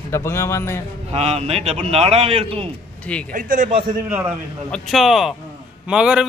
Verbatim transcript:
ਡੱਬੀਆਂ ਬੰਨਦੇ ਆ? ਹਾਂ ਨਹੀਂ ਡੱਬ ਨਾੜਾਂ ਵੇਖ ਤੂੰ। ਠੀਕ ਹੈ, ਇੱਧਰਲੇ ਪਾਸੇ ਦੀ ਵੀ ਨਾੜਾਂ ਵੇਖ ਲੈ। ਅੱਛਾ, ਮਗਰ